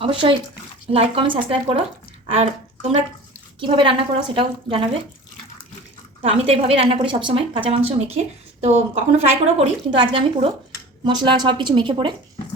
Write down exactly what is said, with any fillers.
অবশ্যই like comment subscribe করো, আর তোমরা কীভাবে রান্না করো সেটাও জানাবে। তো আমি তো এইভাবেই রান্না করি সবসময়, কাঁচা মাংস মেখে। তো কখনো ফ্রাই করেও করি, কিন্তু আজকে আমি পুরো মশলা সব কিছু মেখে পড়ে